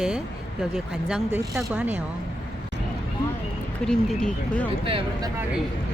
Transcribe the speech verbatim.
여기에 관장도 했다고 하네요. 그림들이 있고요.